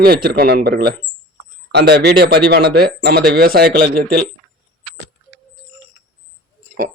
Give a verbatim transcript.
வச்சிருக்கோம் நண்பர்களே. அந்த வீடியோ பதிவானது நமது விவசாய களஞ்சியத்தில்